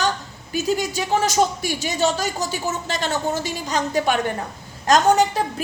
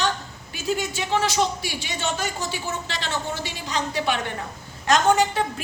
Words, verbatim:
পৃথিবীর যে কোনো শক্তি যে যতই ক্ষতি করুক না কেন কোনোদিনই ভাঙতে পারবে না। এমন একটা